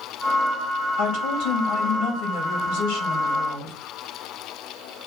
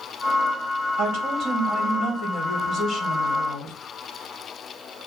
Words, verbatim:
I told him I knew nothing of your position in the world.